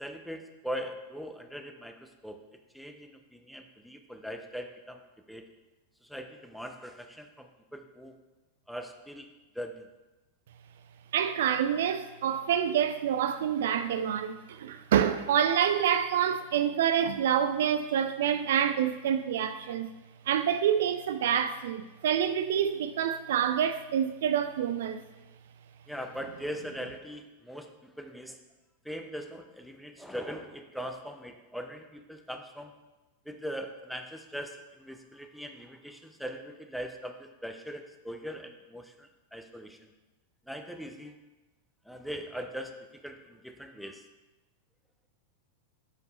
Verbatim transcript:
celebrates grow under a microscope. A change in opinion, belief, or lifestyle become debate. Society demands perfection from people who are still learning. And kindness often gets lost in that demand. Online platforms encourage loudness, judgment, and instant reactions. Empathy takes a backseat. Celebrities become targets instead of humans. Yeah, but there's a reality most people miss. Fame does not eliminate struggle; it transforms it. Ordinary people comes from with the financial stress, invisibility, and limitations. Celebrity lives come with pressure, exposure, and emotional isolation. Neither easy. Uh, they are just difficult in different ways.